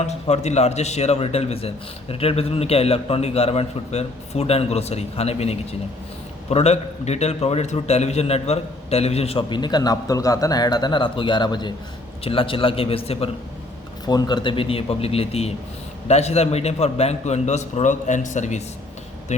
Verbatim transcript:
For the largest share of retail business, retail business में क्या electronic, garment, footwear, food and grocery, खाने पीने की चीज़ें. Product detail provided through television network, television shopping का नापतोल का आता है ना, ऐड आता है ना रात को ग्यारह बजे, चिल्ला चिल्ला के बेचते पर फ़ोन करते भी नहीं है, पब्लिक लेती है. Dash is the medium for bank to endorse product and service. तो